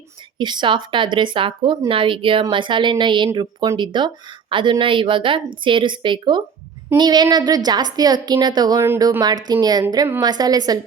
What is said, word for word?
ಇಷ್ಟು ಸಾಫ್ಟ್ ಆದರೆ ಸಾಕು. ನಾವೀಗ ಮಸಾಲೆನ ಏನು ರುಬ್ಕೊಂಡಿದ್ದೋ ಅದನ್ನು ಇವಾಗ ಸೇರಿಸ್ಬೇಕು. ನೀವೇನಾದರೂ ಜಾಸ್ತಿ ಅಕ್ಕಿನ ತೊಗೊಂಡು ಮಾಡ್ತೀನಿ ಅಂದರೆ ಮಸಾಲೆ ಸ್ವಲ್ಪ